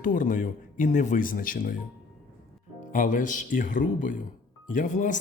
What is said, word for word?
архітектурною і невизначеною. Але ж і грубою. Я, власне,